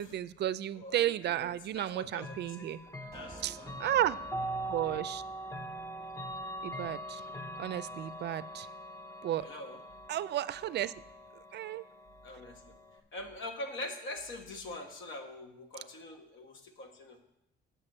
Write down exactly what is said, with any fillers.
things because you tell you that uh, do you know how much I'm paying here? Ah, gosh, it bad. Honestly, it bad. But uh, but honestly, mm, honestly. Um, um come, let's let's save this one so that we'll, we'll continue. We'll still continue.